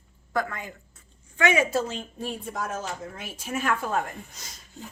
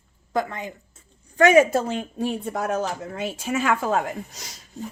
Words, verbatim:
but my freight delete needs about eleven, right? ten and a half, eleven.